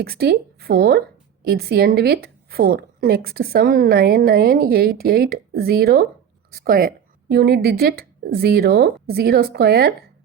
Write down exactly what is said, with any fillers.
sixty-four. It's end with four. Next sum nine nine eight eight zero square. Unit digit zero. zero square